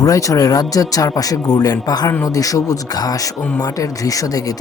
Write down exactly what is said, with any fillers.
ঘোড়ায় চড়ে রাজ্যের চারপাশে ঘুরলেন, পাহাড়, নদী, সবুজ ঘাস ও মাঠের দৃশ্য দেখে